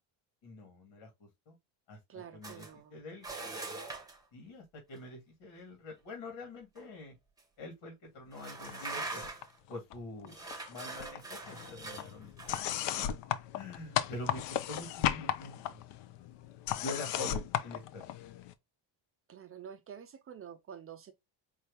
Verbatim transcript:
Y no, no era justo, hasta que Claro me que deshice no. de él. Sí, hasta que me deshice de él, re bueno, realmente él fue el que tronó al por su mal manejo. Pero me costó muchísimo. Yo era joven, inexperto. Claro, no, es que a veces cuando cuando se